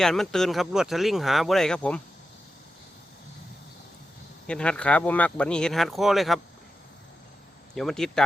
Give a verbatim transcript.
ย่านมันตื่นครับลวดสลิงหาบ่ได้ครับผมเห็ดหัดขาบ่มักบัดนี้เห็ดหัดคอเลยครับเดี๋ยวมันติดตาม